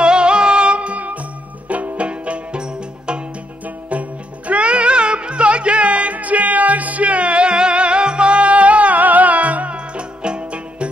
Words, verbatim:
Kırıp da genç yaşıma